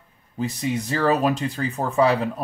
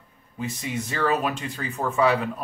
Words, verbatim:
we see zero, one, two, three, four, five, and